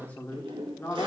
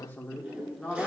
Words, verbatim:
No, no.